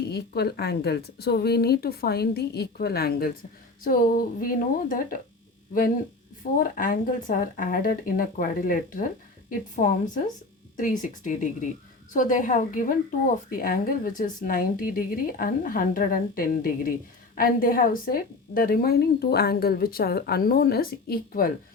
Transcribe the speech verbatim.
equal angles. So we need to find the equal angles. So we know that when four angles are added in a quadrilateral, it forms as three hundred sixty degree. So they have given two of the angle, which is ninety degree and one hundred ten degree. And they have said the remaining two angle which are unknown is equal.